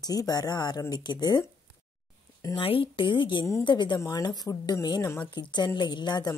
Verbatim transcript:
வர ஆரம்பிக்குது. நைட்டு எந்த விதமான ஃபுட்டுமே நம்ம கிச்சனில் இல்லாத